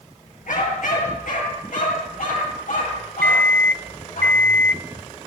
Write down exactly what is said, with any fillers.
(no speech)